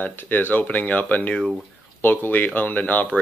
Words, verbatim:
that is opening up a new locally owned and operated